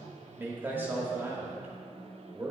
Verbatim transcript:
Make thyself an island.